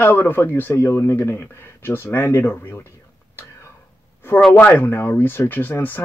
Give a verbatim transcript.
However the fuck you say your nigga name, just landed a real deal. For a while now, researchers and scientists